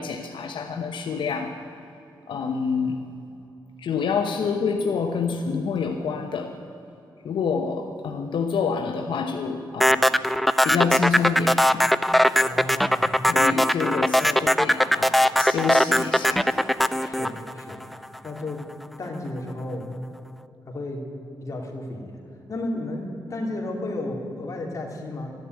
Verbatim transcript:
检查一下它的数量。嗯，主要是会做跟存货有关的。如果嗯都做完了的话，就呃比较轻松一点。你就有时间休息一下。要是淡季的时候，还会比较舒服一点。那么你们淡季的时候会有额外的假期吗？